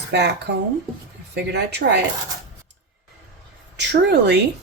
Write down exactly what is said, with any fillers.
back home. I figured I'd try it. Truly